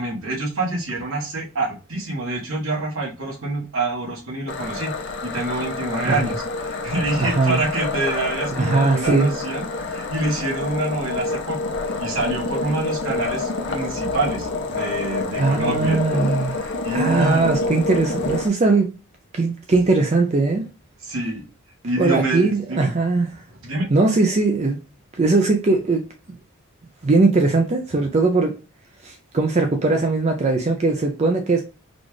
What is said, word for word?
Ellos fallecieron hace hartísimo. De hecho, yo a Rafael Orozco, a Orozco ni lo conocí y tengo veintinueve años. Y para que te des una noción, y le hicieron una novela hace poco y salió por uno de los canales principales de, de Colombia. Ah, y, qué interesante. Eso están, qué, qué interesante, ¿eh? Sí. Y por aquí, me, ajá. Dime. No, sí, sí. Eso sí que eh, bien interesante, sobre todo por cómo se recupera esa misma tradición que se supone que es